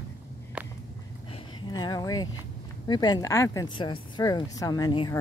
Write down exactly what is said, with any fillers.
You know, we we've been I've been so through so many hurdles.